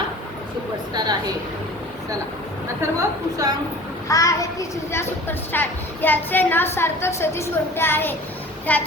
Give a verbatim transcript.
Superstar आहे. चला अथर्व तू सांग. हा आहे तिसरीचा सुपरस्टार. याचे नाव सार्थक सतीश गोंटे आहे.